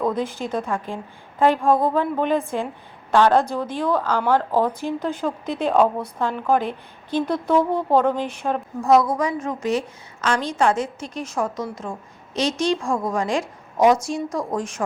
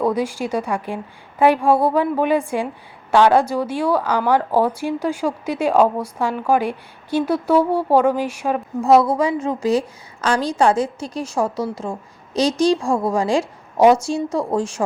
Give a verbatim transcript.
অধিষ্ঠিত থাকেন। তাই ভগবান বলেছেন, তারা যদিও আমার অচিন্ত শক্তিতে অবস্থান করে, কিন্তু তবুও পরমেশ্বর ভগবান রূপে আমি তাদের থেকে স্বতন্ত্র। এটি ভগবানের অচিন্ত ঐশ্বর্য।